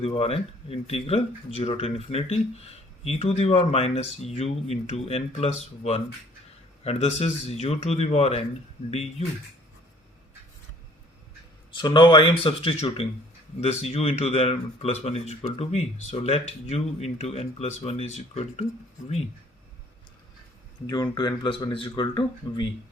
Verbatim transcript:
to the power n integral zero to infinity e to the power minus u into n plus one, and this is u to the power n du. So now I am substituting this u into the n plus one is equal to v. So let u into n plus one is equal to v. u into n plus one is equal to v.